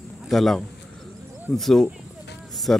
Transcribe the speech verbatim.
तलाव जो सर